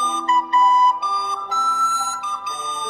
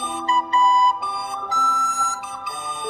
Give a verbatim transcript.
(no speech)